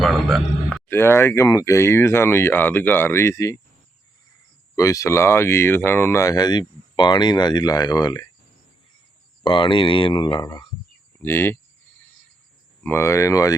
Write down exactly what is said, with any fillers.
ਬਣਦਾ। ਤੇ ਆ ਇੱਕ ਮਕਈ ਵੀ ਸਾਨੂੰ ਯਾਦ ਕਰ ਰਹੀ ਸੀ, ਕੋਈ ਸਲਾਹਗੀਰ ਸਾਨੂੰ ਉਹਨਾਂ ਆਖਿਆ ਜੀ ਪਾਣੀ ਨਾ ਜੀ ਲਾਇਓ, ਹਲੇ ਪਾਣੀ ਨਹੀਂ ਇਹਨੂੰ ਲਾਣਾ ਜੀ, ਮਗਰ ਇਹਨੂੰ ਅੱਜ